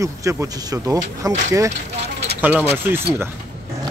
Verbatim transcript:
국제보트쇼도 함께 관람할 수 있습니다.